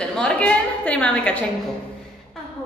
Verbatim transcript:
Guten Morgen, tady máme Kačenku. Ahoj.